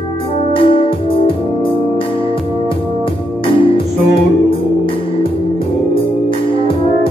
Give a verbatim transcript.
Solo